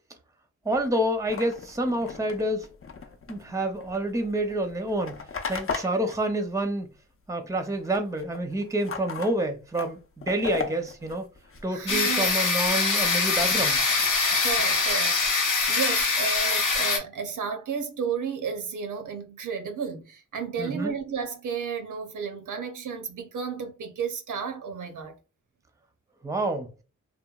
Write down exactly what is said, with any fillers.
Although I guess some outsiders have already made it on their own. And Shah Rukh Khan is one uh, classic example. I mean, he came from nowhere, from Delhi, I guess, you know, totally from a non-movie background. Correct, correct. Yes, uh, like uh, S R K's story is, you know, incredible. And Delhi Mm-hmm. middle class scared, no film connections, become the biggest star. Oh my God. Wow.